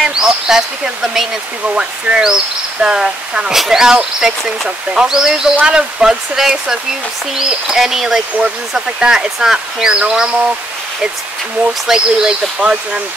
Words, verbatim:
Oh, that's because the maintenance people went through the tunnel. They're out fixing something. Also, there's a lot of bugs today, so if you see any like orbs and stuff like that, it's not paranormal. It's most likely like the bugs, and I'm